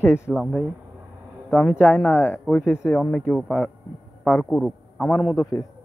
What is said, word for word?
খেয়েছিলাম ভাই। তো আমি চাই না ওই ফেসে অন্য কেউ পার পার করুক আমার মতো ফেস।